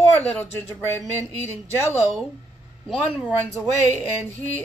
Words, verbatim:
Four little gingerbread men eating Jell-O. One runs away and he